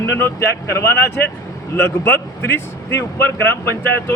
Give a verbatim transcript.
ખંડનો ત્યાગ કરવાના છે. લગભગ ત્રીસથી ઉપર ગ્રામ પંચાયતો